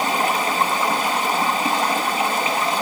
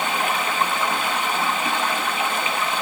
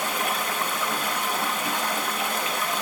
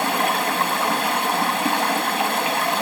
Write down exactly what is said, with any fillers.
(no speech)